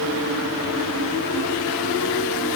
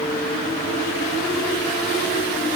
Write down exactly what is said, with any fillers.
(no speech)